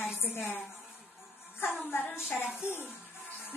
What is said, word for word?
Ərzində xanımların şərəfi